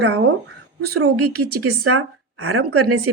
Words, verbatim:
रहा हो, उस रोगी की चिकित्सा आरंभ करने से